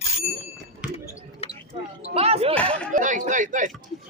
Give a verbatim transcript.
Basket. Nice, nice, nice.